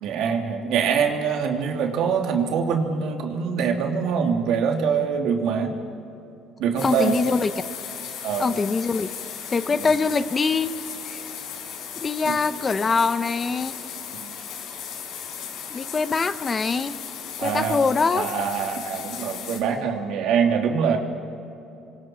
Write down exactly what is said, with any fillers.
Nghệ An hả? Nghệ An ờ, hình như là có thành phố Vinh ờ, cũng đẹp lắm đúng không? Về đó chơi được mà. Được không Ông tính ta? đi du lịch à? Ông Ờ, tính đi du lịch. Về quê tôi du lịch đi. Đi à, Cửa Lò này. Đi quê bác này. à, Quê bác Hồ à, đó. à, à, đúng rồi, quê bác là Nghệ An là đúng là